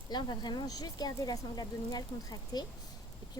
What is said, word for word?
Là, on va vraiment juste garder la sangle abdominale contractée. Et puis